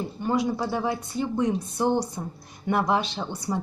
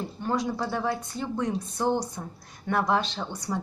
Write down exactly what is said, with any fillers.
можно подавать с любым соусом на ваше усмотрение.